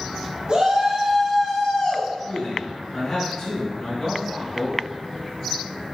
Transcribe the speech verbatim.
Really? I have two. My dog's on board.